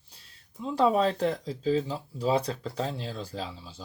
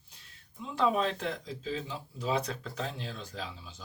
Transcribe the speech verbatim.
Тому давайте, відповідно, два цих питання і розглянемо.